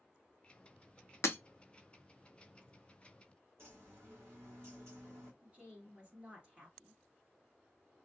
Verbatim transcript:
Jane was not happy.